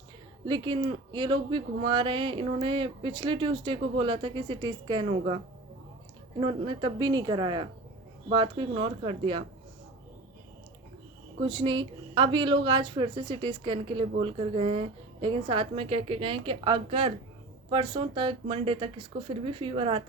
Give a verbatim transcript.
लेकिन ये लोग भी घुमा रहे हैं। इन्होंने पिछले ट्यूसडे को बोला था कि सिटी स्कैन होगा, इन्होंने तब भी नहीं कराया, बात को इग्नोर कर दिया, कुछ नहीं। अब ये लोग आज फिर से सिटी स्कैन के लिए बोल कर गए हैं, लेकिन साथ में कह के गए कि अगर परसों तक मंडे तक इसको फिर भी फीवर आता